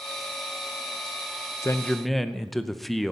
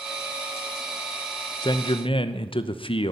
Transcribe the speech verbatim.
Send your men into the field.